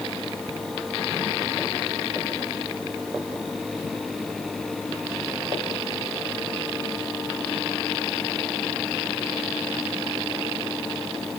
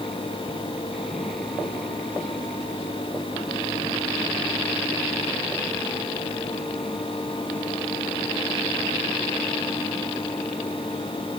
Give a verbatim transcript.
(no speech)